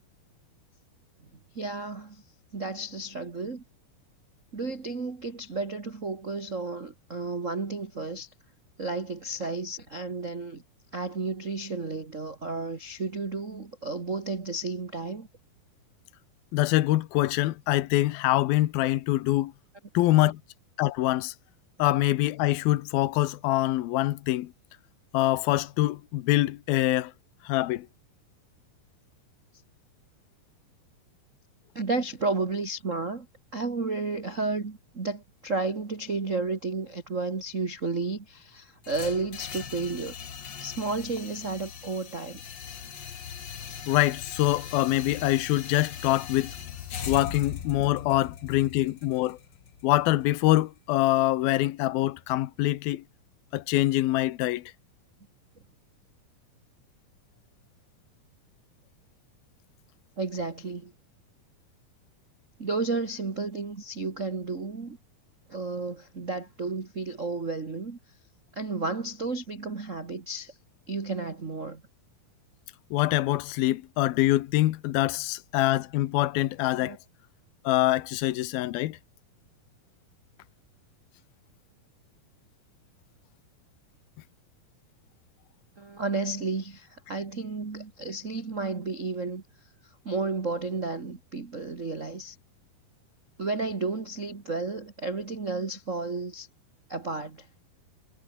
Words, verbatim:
Yeah, that's the struggle. Do you think it's better to focus on uh, one thing first, like exercise, and then add nutrition later, or should you do uh, both at the same time? That's a good question. I think have been trying to do too much at once. Uh, maybe I should focus on one thing uh, first to build a habit. That's probably smart. I've re- heard that trying to change everything at once usually uh, leads to failure. Small changes add up over time. Right. So uh, maybe I should just start with walking more or drinking more water before uh, worrying about completely uh, changing my diet. Exactly. Those are simple things you can do uh, that don't feel overwhelming. And once those become habits, you can add more. What about sleep? Uh, do you think that's as important as ex- uh, exercises and diet? Honestly, I think sleep might be even more important than people realize. When I don't sleep well, everything else falls apart.